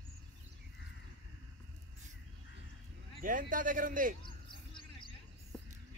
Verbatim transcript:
జయంత దగ్గర ఉంది.